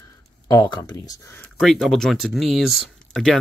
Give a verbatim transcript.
All companies. Great double jointed knees. Again,